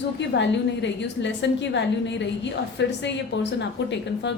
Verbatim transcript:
की वैल्यू नहीं रहेगी, उस लेसन की वैल्यू नहीं रहेगी और फिर से ये पर्सन आपको टेकन फॉर